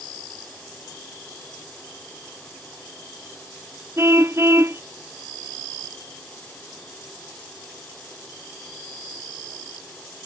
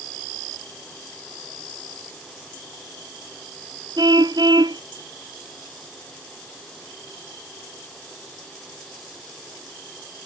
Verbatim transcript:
(no speech)